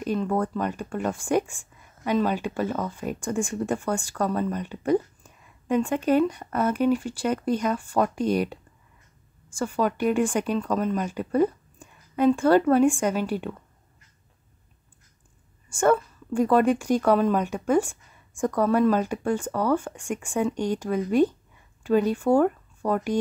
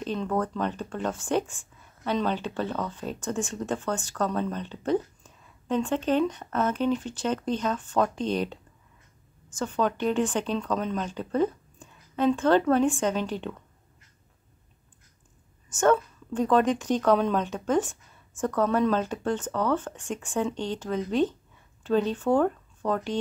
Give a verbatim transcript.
in both multiple of six and multiple of eight. So this will be the first common multiple. Then second, uh, again if you check, we have forty-eight. So forty-eight is second common multiple, and third one is seventy-two. So we got the three common multiples. So common multiples of six and eight will be twenty-four, forty-eight